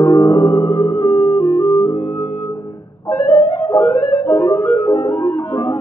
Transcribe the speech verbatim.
(no speech)